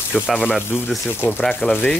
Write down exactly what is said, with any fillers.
Que eu tava na dúvida se eu comprar aquela vez.